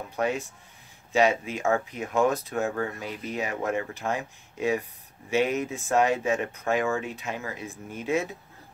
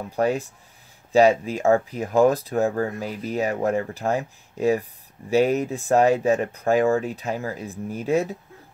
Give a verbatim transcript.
in place that the R P host, whoever it may be at whatever time, if they decide that a priority timer is needed,